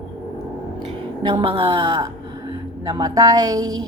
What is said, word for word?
ng mga namatay,